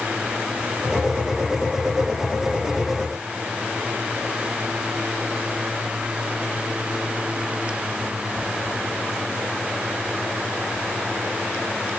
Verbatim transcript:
(no speech)